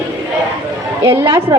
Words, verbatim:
എല്ലാ